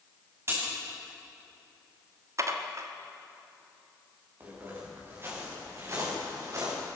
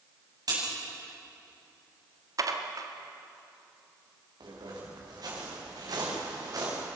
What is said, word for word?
(no speech)